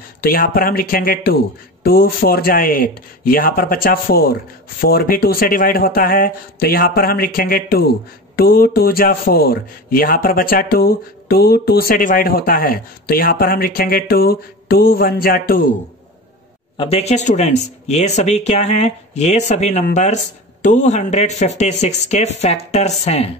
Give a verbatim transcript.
तो यहां पर हम लिखेंगे टू, टू फोर जा एट, यहां पर बचा फोर, फोर भी टू से डिवाइड होता है, तो यहां पर हम लिखेंगे टू, टू टू जा फोर, यहां पर बचा टू, टू टू से डिवाइड होता है, तो यहां पर हम लिखेंगे टू, टू वन जा टू। अब देखिए स्टूडेंट्स, ये सभी क्या हैं? ये सभी numbers two hundred fifty six के फैक्टर्स हैं।